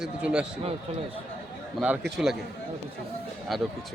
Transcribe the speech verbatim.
চলে আসছি চলে আসছি মানে আর কিছু লাগে আরো কিছু